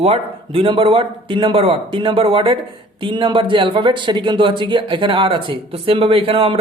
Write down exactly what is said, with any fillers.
Word, দুই নম্বর word, তিন নম্বর word. তিন নম্বর ওয়ার্ডের তিন নম্বর যে অ্যালফাবেট সেটি কিন্তু হচ্ছে কি এখানে আর আছে, তো সেমভাবে এখানেও আমরা